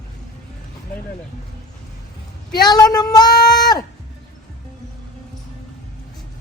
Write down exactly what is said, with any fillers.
લઈ લે લે પેલો નંબર